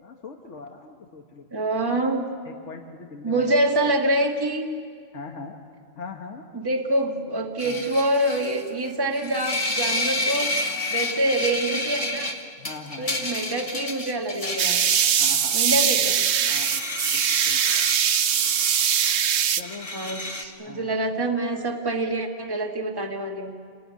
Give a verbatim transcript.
हाँ सोच लो, आराम से सोच लो। आ, एक पॉइंट मुझे मिलने मुझे वाला है। ऐसा लग रहा है कि हाँ हाँ हाँ हाँ। देखो, अ, केचुआ और ये ये सारे जा, जानवर तो वैसे रेंज के है ना। हाँ हाँ तो हाँ ये मेंढक ही मुझे अलग लग रहा है। हाँ हाँ मेंढक है क्या? हाँ हाँ, बिल्कुल सही जवाब। चलो। हाँ, मुझे हाँ लगा था मैं सब पहेलियां गलत ही बताने वाली हूँ।